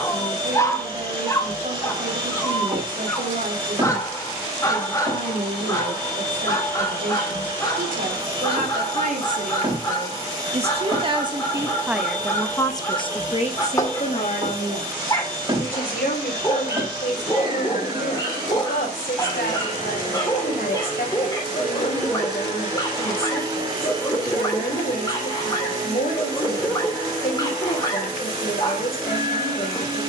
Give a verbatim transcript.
is two thousand feet higher than the hospice for Great Saint Bernard on the West, which is yearly permanent place above six thousand and expected to be more than in setbacks. There are none ways to more intimate than you can expect if you're always